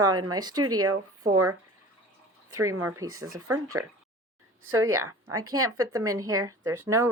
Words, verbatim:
saw in my studio for three more pieces of furniture. So yeah, I can't fit them in here. There's no